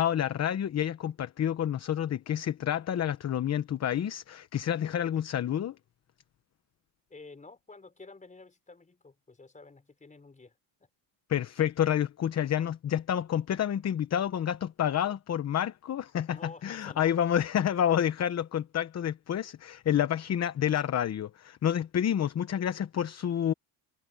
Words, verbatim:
la radio y hayas compartido con nosotros de qué se trata la gastronomía en tu país. ¿Quisieras dejar algún saludo? Eh, no, cuando quieran venir a visitar México, pues ya saben, aquí tienen un guía. Perfecto, Radio Escucha, ya, nos, ya estamos completamente invitados con gastos pagados por Marco. Oh. Ahí vamos, vamos a dejar los contactos después en la página de la radio. Nos despedimos, muchas gracias por su